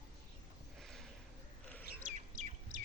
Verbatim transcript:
(no speech)